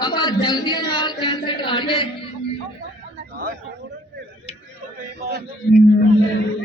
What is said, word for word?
ਆਪਾਂ ਜਲਦੀ ਨਾਲ ਕੈਂਸਰ ਕਰਾਂਗੇ।